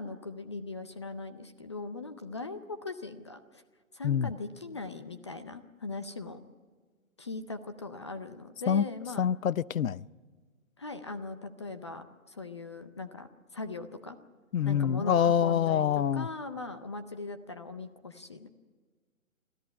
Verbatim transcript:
の首リビは知らないんですけど、もうなんか外国人が参加うん。できないみたいな話も聞いたことがあるので、参、まあ、参加できない。はい、あの、例えばそういうなんか作業とか、なんかうん。あ物運んだりとあ、か、まあお祭りだったらおみこし